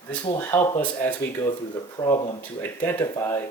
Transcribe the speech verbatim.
This will help us as we go through the problem to identify